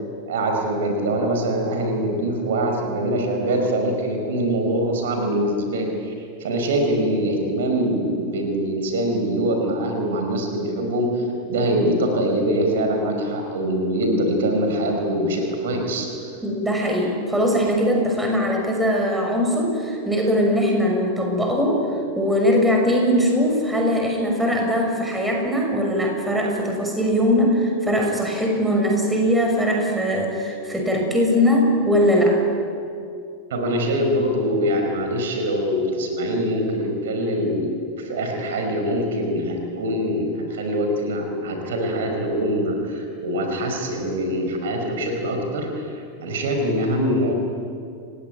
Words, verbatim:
قاعد في المدينه، لو انا مثلا اهلي من الريف وقاعد في المدينه شغال، فممكن يكون الموضوع ده صعب بالنسبه لي. فانا شايف ان الاهتمام بان الانسان يقعد مع اهله ومع الناس اللي بيحبهم ده هيديه طاقه ايجابيه فعلا، معاك حق، وانه يقدر يكمل حياته بشكل كويس. ده حقيقي. خلاص احنا كده اتفقنا على كذا عنصر نقدر ان احنا نطبقهم، ونرجع تاني نشوف هل احنا فرق ده في حياتنا ولا لا، فرق في تفاصيل يومنا، فرق في صحتنا النفسية، فرق في في تركيزنا ولا لا. طب انا شايف برضه، يعني معلش لو تسمعيني ممكن نتكلم في اخر حاجه ممكن هتكون هتخلي وقتنا، هتخلي حياتنا ويومنا وهتحسن من حياتنا بشكل اكتر. انا شايف ان اهم